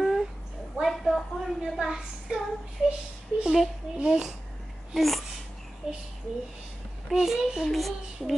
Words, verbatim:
Wipe it on the basket. Swish, swish, swish. Swish, swish, swish, swish, swish.